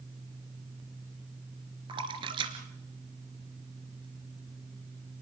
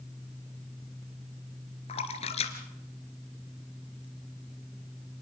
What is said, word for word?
(no speech)